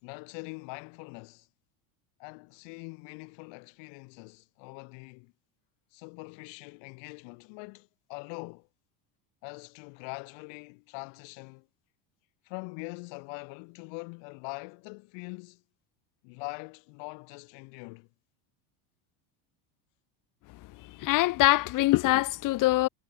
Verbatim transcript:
nurturing mindfulness, and seeing meaningful experiences over the superficial engagement might allow us to gradually transition from mere survival toward a life that feels lived, not just endured. And that brings us to the